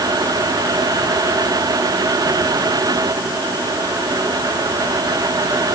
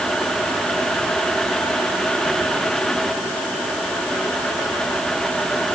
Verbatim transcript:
(no speech)